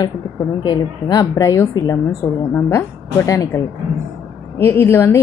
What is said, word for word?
குட்டிப்புழுன்னு கேள்விப்பட்டிருக்கோம். அப்ரையோஃபில்லம்னு சொல்லுவோம் நம்ம பொட்டானிக்கல். இதில் வந்து